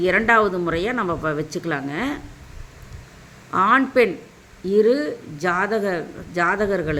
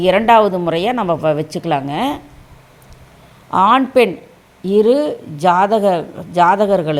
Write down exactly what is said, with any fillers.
இரண்டாவது முறையாக நம்ம வச்சுக்கலாங்க. ஆண் பெண் இரு ஜாதக ஜாதகர்களுக்கு